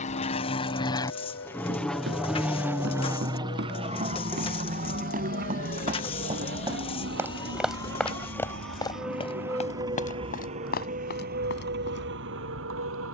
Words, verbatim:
(no speech)